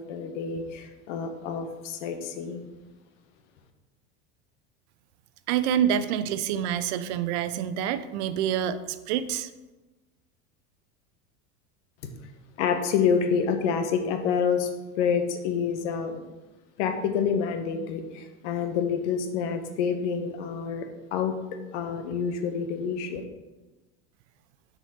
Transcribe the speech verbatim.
a day uh, of sightseeing. I can definitely see myself embracing that. Maybe a spritz. Absolutely, a classic apparel spreads is uh, practically mandatory, and the little snacks they bring are out are usually delicious.